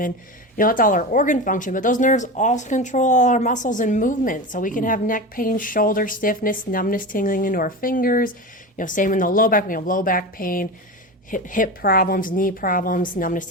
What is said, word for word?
And, you know, that's all our organ function, but those nerves also control all our muscles and movement. So we can have neck pain, shoulder stiffness, numbness, tingling into our fingers. You know, same in the low back, we have low back pain, hip, hip problems, knee problems, numbness,